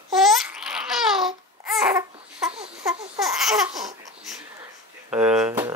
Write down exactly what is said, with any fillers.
Uh,